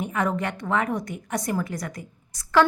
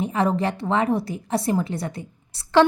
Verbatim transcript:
आरोग्यात वाढ होते असे म्हटले जाते. स्कंद